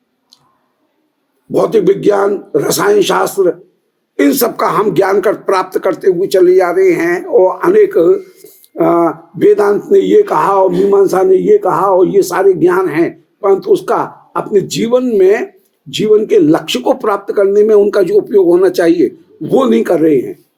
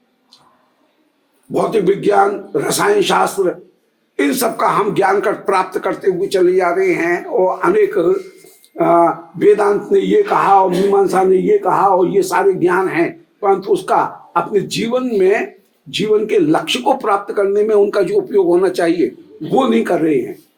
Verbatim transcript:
भौतिक विज्ञान, रसायन शास्त्र, इन सब का हम ज्ञान कर प्राप्त करते हुए चले जा रहे हैं। और अनेक वेदांत ने ये कहा और मीमांसा ने ये कहा और ये सारे ज्ञान हैं, परंतु उसका अपने जीवन में, जीवन के लक्ष्य को प्राप्त करने में उनका जो उपयोग होना चाहिए वो नहीं कर रहे हैं।